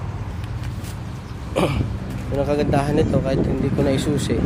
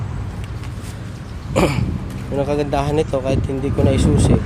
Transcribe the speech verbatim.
Yun ang kagandahan nito, kahit hindi ko na isusi,